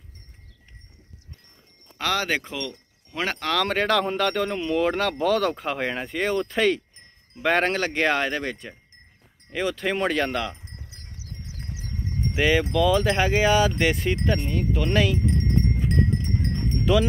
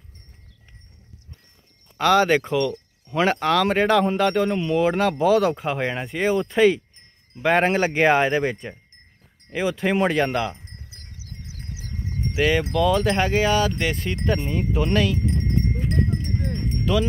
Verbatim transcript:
ਆਹ ਦੇਖੋ ਹੁਣ ਆਮ ਰੇੜਾ ਹੁੰਦਾ ਤੇ ਉਹਨੂੰ ਮੋੜਨਾ ਬਹੁਤ ਔਖਾ ਹੋ ਜਾਣਾ ਸੀ। ਇਹ ਉੱਥੇ ਹੀ ਬੈਰਿੰਗ ਲੱਗਿਆ ਇਹਦੇ ਵਿੱਚ, ਇਹ ਉੱਥੇ ਹੀ ਮੁੜ ਜਾਂਦਾ। ਤੇ ਬੋਲ ਤੇ ਹੈਗੇ ਆ ਦੇਸੀ ਧੰਨੀ ਦੋਨੇ ਹੀ ਦੋਨੇ